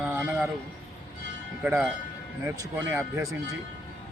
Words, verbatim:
అన్నగారు ఇక్కడ నేర్చుకొని అభ్యసించి